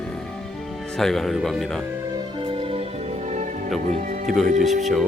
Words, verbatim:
사역을 하려고 합니다. 여러분 기도해 주십시오.